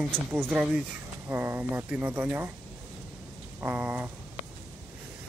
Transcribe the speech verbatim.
Chcem pozdraviť Martina Daňa a